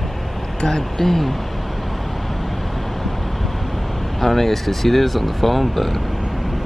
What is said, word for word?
God dang. I don't know if you guys can see this on the phone, but